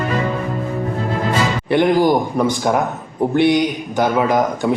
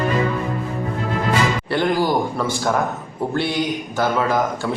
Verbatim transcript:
ಎಲ್ಲರಿಗೂ ನಮಸ್ಕಾರ. ಹುಬ್ಳಿ ಧಾರವಾಡ ಕಮಿಷನ್